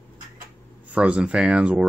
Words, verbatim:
Frozen fans will